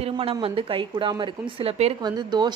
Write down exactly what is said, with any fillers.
திருமணம் வந்து கைகூடாமல் இருக்கும். சில பேருக்கு வந்து தோஷ